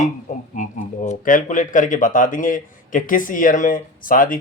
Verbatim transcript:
हम कैलकुलेट करके बता देंगे कि किस ईयर में शादी